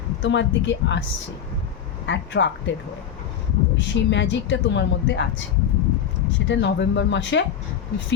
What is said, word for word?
তোমার দিকে আসছে অ্যাট্রাক্টেড হয়ে, সেই ম্যাজিকটা তোমার মধ্যে আছে, সেটা নভেম্বর মাসে